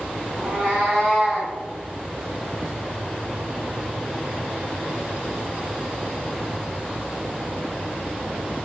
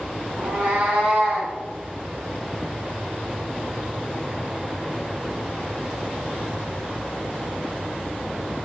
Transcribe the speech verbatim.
(no speech)